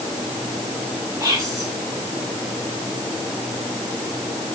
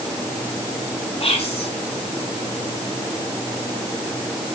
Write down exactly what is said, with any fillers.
Was?